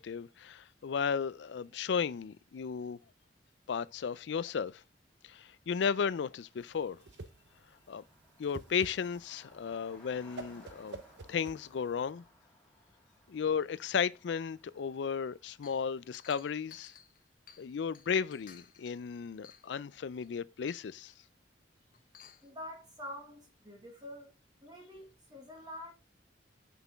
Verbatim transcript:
perspective while uh, showing you parts of yourself you never noticed before. Uh, your patience uh, when uh, things go wrong, your excitement over small discoveries, your bravery in unfamiliar places. That sounds beautiful. Maybe Switzerland?